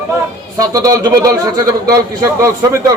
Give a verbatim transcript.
ছাত্র দল, যুব দল, স্বেচ্ছাসেবক দল, কৃষক দল, শ্রমিক দল